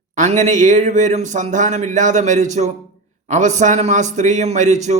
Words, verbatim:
അങ്ങനെ ഏഴുപേരും സന്താനമില്ലാതെ മരിച്ചു. അവസാനം ആ സ്ത്രീയും മരിച്ചു.